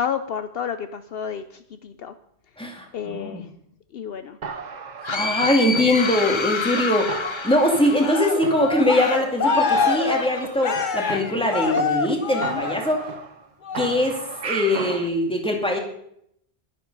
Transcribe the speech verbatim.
por todo lo que pasó de chiquitito. Eh, y bueno. Ay, entiendo, en serio. No, sí, entonces sí como que me llama la atención porque sí había visto la película de It, del payaso, que es eh, de que el payaso